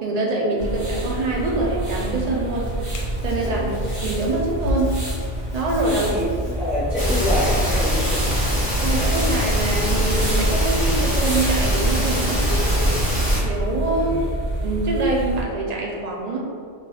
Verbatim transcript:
Thực ra dạy mình chỉ cần có hai bước là để chắn cái sân thôi, cho nên là mình đỡ mất sức hơn. Đó rồi là mình trước đây bạn phải chạy khoảng